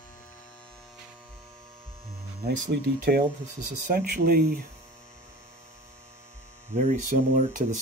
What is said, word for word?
Nicely detailed. This is essentially very similar to the